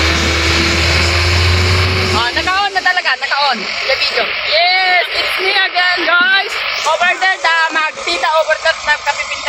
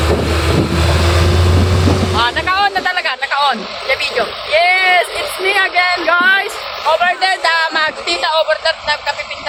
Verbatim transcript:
Ah, naka-on na talaga, naka-on. The video. Yes, it's me again, guys. Over there, the magtita over there, nagkapipinta.